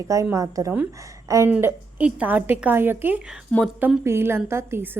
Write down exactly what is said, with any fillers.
తాటికాయ మాత్రం. అండ్ ఈ తాటికాయకి మొత్తం పీల్ అంతా తీసి